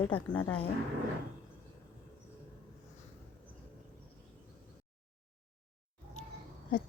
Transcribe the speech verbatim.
टाकणार आहे.